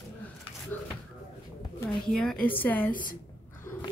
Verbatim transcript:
Right here it says